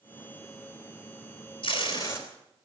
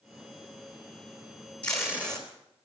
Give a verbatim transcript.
(no speech)